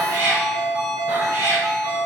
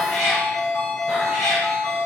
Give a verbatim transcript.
(no speech)